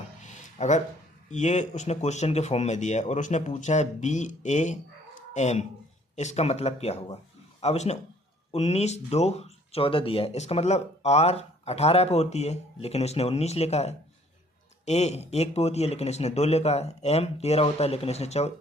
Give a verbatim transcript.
अगर ये उसने क्वेश्चन के फॉर्म में दिया है और उसने पूछा है बी ए एम, इसका मतलब क्या होगा। अब उसने उन्नीस दो चौदह दिया है, इसका मतलब आर अठारह पे होती है लेकिन उसने उन्नीस लिखा है, ए एक पे होती है लेकिन इसने दो लिखा है, एम तेरह होता है लेकिन इसने चौ